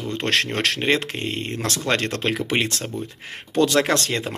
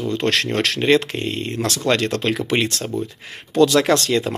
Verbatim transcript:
очень и очень редко, и на складе это только пылиться будет. Под заказ я это могу.